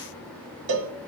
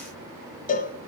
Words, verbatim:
(no speech)